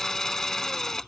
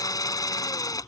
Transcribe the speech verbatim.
(no speech)